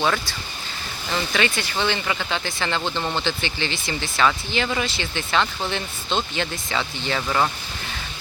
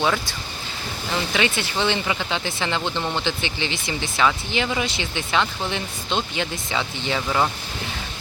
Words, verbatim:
Спорт. тридцять хвилин прокататися на водному мотоциклі вісімдесят євро, шістдесят хвилин сто п'ятдесят євро.